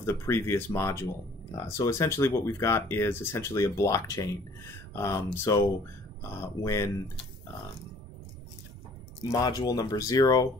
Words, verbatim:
the previous module. Uh, so essentially what we've got is essentially a blockchain. Um, so uh, when um, module number zero